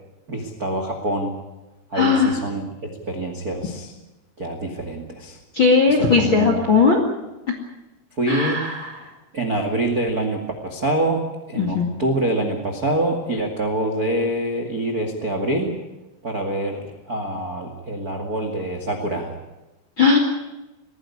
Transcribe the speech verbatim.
visitado Japón. Ahí sí son experiencias ya diferentes. ¿Qué? ¿Fuiste a Japón? Fui en abril del año pasado, en Ujú. octubre del año pasado y acabo de ir este abril para ver ah, el árbol de Sakura.